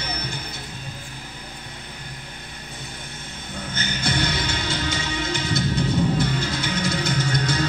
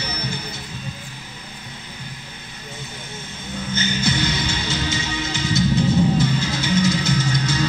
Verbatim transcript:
(no speech)